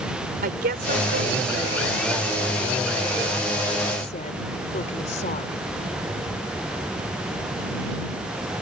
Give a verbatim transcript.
I guess what I said over the song.